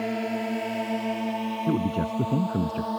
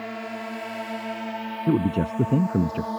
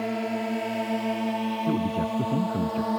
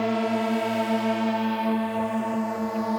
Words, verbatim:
It would be just the thing for Mister